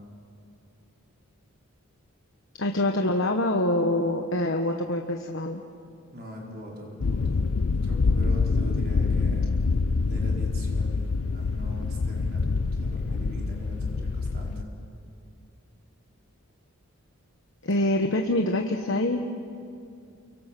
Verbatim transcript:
Hai trovato la lava o è vuoto come pensavamo? No, è vuoto, è vuoto. Purtroppo però ti devo dire che le radiazioni hanno sterminato tutte le forme di vita nella zona circostante. E ripetimi dov'è che sei?